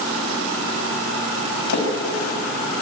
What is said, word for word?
(no speech)